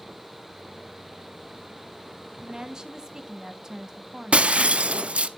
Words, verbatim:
The man she was speaking of turned the corner.